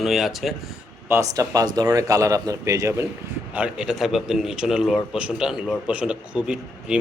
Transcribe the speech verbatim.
আছে পাঁচটা পাঁচ ধরনের কালার আপনারা পেয়ে যাবেন। আর এটা থাকবে আপনার নিচনের লোয়ার পোর্শনটা। লোয়ার পোর্শনটা খুবই